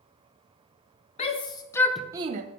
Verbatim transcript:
Mister Peanut.